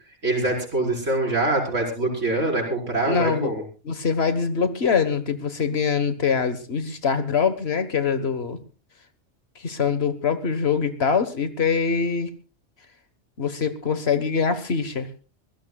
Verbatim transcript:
Eles à disposição já, tu vai desbloqueando, é comprar, vai Não, vo- como? você vai desbloqueando. Tipo, você ganhando tem as, os Star Drops, né? Que era do. Que são do próprio jogo e tal. E tem. Você consegue ganhar ficha.